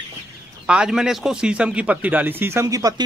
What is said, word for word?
आज मैंने इसको शीशम की पत्ती डाली। शीशम की पत्ती